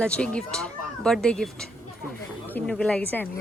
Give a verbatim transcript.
gift birthday gift किन्नुको लागि चाहिँ हामी